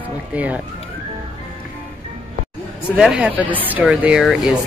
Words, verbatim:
Like that. So that half of the store there is